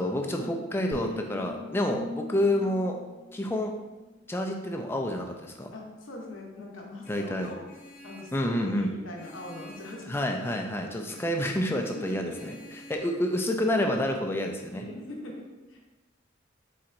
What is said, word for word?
僕ちょっと北海道だったから。でも僕も基本ジャージってでも青じゃなかったですか？あ、そうですね。なんか大体うんうんうんみたいな青のジャージ。はいはいはい。ちょっとスカイブルーはちょっと嫌ですね。え、う薄くなればなるほど嫌ですよね。